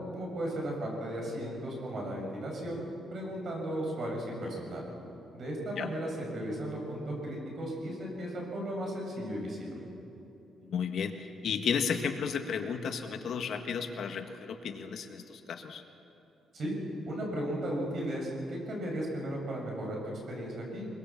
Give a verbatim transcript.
como puede ser la falta de asientos o mala ventilación, preguntando a usuarios y personal. De esta Ya. manera se priorizan los puntos críticos y se empieza por lo más sencillo y visible. Muy bien. ¿Y tienes ejemplos de preguntas o métodos rápidos para recoger opiniones en estos casos? Sí, una pregunta útil es: ¿qué cambiarías primero para mejorar tu experiencia aquí?